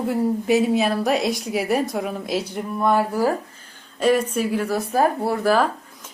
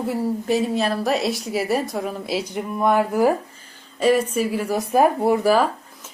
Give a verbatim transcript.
Bugün benim yanımda eşlik eden torunum Ecrim vardı. Evet sevgili dostlar, burada